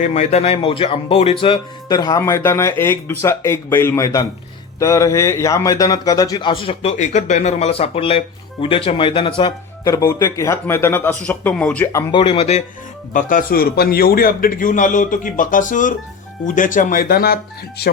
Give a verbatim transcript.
हे मैदान आहे मौजे आंबवलीचं. तर हा मैदान आहे एक दुसरा एक बैल मैदान. तर हे ह्या मैदानात कदाचित असू शकतो एकच बॅनर मला सापडलाय उद्याच्या मैदानाचा. तर बहुतेक ह्याच मैदानात असू शकतो मौजे आंबवलीमध्ये बकासूर. पण एवढी अपडेट घेऊन आलो होतो की बकासूर उद्याच्या मैदानात